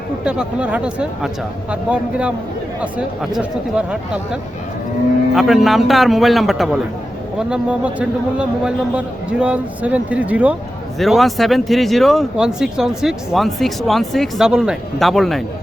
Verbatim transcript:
টুকটাপা খোলার হাট আছে। আচ্ছা। আর বনগ্রাম আছে, বৃহস্পতিবার হাট কালকা। আপনার নামটা আর মোবাইল নাম্বারটা বলেন। আমার নাম মোহাম্মদ সেন্টু মোল্লা, mobile number zero one seven three zero zero one seven three zero one six one six one six one six double nine double nine.